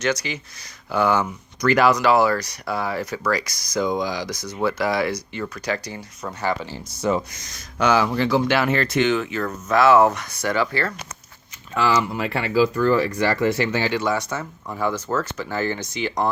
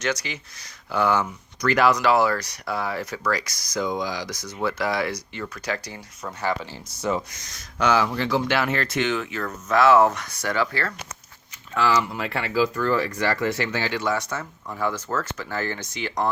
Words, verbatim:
jet ski, um, three thousand dollars uh, if it breaks. So uh, this is what uh, is you're protecting from happening. So uh, we're going to go down here to your valve setup here. Um, I'm going to kind of go through exactly the same thing I did last time on how this works, but now you're going to see it on